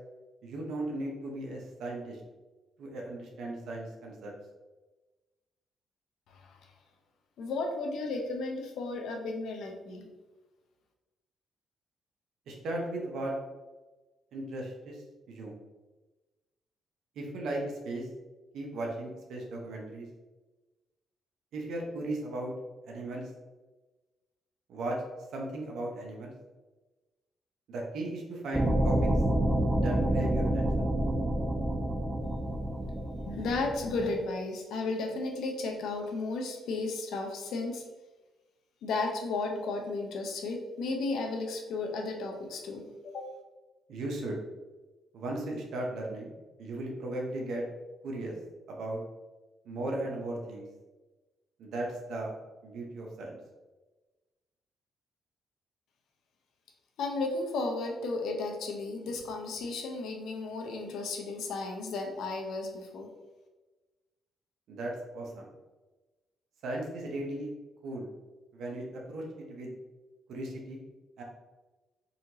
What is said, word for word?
You don't need to be a scientist to uh, understand science concepts. What would you recommend for a beginner like me? Start with what interests you. If you like space, keep watching space documentaries. If you are curious about animals, watch something about animals. The key is to find topics that grab your attention. That's good advice. I will definitely check out more space stuff since that's what got me interested. Maybe I will explore other topics too. You should. Once you start learning, you will probably get curious about more and more things. That's the beauty of science. I'm looking forward to it actually. This conversation made me more interested in science than I was before. That's awesome. Science is really cool when you approach it with curiosity.